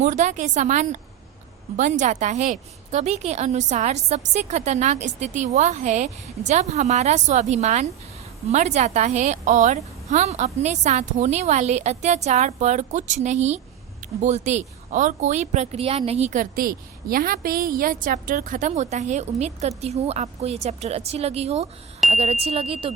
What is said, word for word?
मुर्दा के समान बन जाता है। कवि के अनुसार सबसे खतरनाक स्थिति वह है जब हमारा स्वाभिमान मर जाता है और हम अपने साथ होने वाले अत्याचार पर कुछ नहीं बोलते और कोई प्रक्रिया नहीं करते। यहाँ पे यह चैप्टर ख़त्म होता है। उम्मीद करती हूँ आपको ये चैप्टर अच्छी लगी हो। अगर अच्छी लगी तो